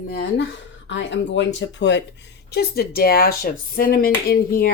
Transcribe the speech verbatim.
And then I am going to put just a dash of cinnamon in here.